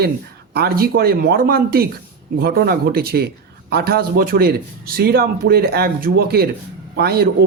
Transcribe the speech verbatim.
আরজি করে মর্মান্তিক ঘটনা ঘটেছে। আঠাশ বছরের শ্রীরামপুরের এক যুবকের পায়ের